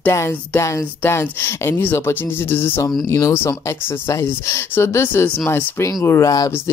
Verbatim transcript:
dance, dance, dance, and use the opportunity to do some, you know, some exercises. So this is my spring roll wraps.